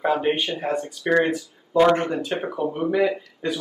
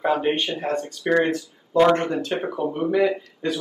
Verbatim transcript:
Foundation has experienced larger than typical movement is